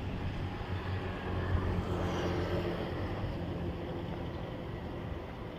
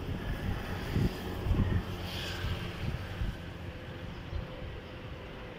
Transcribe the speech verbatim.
(no speech)